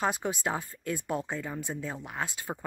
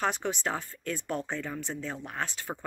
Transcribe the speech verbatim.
Costco stuff is bulk items and they'll last for quite